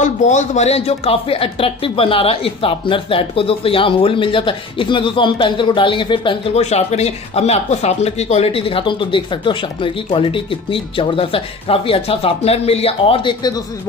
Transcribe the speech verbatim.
Balls variant जो काफी attractive बना रहा है इस शार्पनर सेट को। दोस्तों यहाँ होल मिल जाता है, इसमें दोस्तों हम पेंसिल को डालेंगे, फिर पेंसिल को शार्प करेंगे। अब मैं आपको शार्पनर की क्वालिटी दिखाता हूँ, तो देख सकते हो शार्पनर की क्वालिटी कितनी जबरदस्त है, काफी अच्छा शार्पनर मिल गया। और देखते हैं दोस्तों